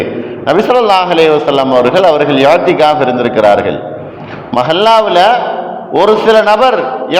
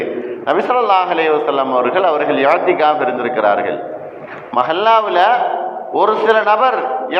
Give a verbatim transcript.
நபி ஸல்லல்லாஹு அலைஹி வஸல்லம் அவர்கள் அவர்கள் இஅ்திகாஃப் இருந்திருக்கிறார்கள். மஹல்லாவில் ஒரு சில நபர்